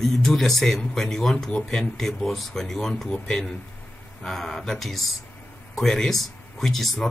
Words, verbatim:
You do the same when you want to open tables, when you want to open uh, that is queries, which is not